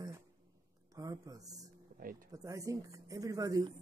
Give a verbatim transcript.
purpose. Right. But I think everybody